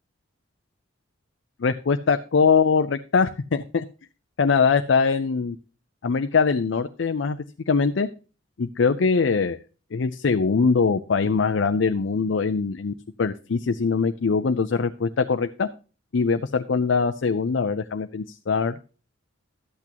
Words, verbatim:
Respuesta correcta. Canadá está en América del Norte, más específicamente, y creo que es el segundo país más grande del mundo en, en superficie, si no me equivoco. Entonces, respuesta correcta. Y voy a pasar con la segunda. A ver, déjame pensar.